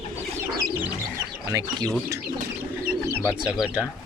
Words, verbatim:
অনেক কিউট বাচ্চা কয়টা।